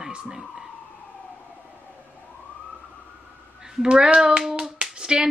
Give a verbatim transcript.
Nice note. Bro, stand